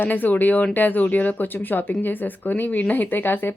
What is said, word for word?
అనే జూడియో ఉంటే ఆ జూడియోలో కొంచెం షాపింగ్ చేసేసుకొని వీడినైతే కాసేపు